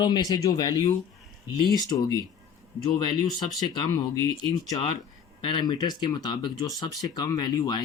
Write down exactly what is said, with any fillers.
में से जो वैल्यू लीस्ट होगी, जो वैल्यू सबसे कम होगी, इन चार पैरामीटर्स के मुताबिक जो सबसे कम वैल्यू आएगी